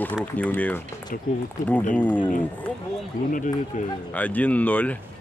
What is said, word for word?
Рук не умею. Бу-бу. Один ноль.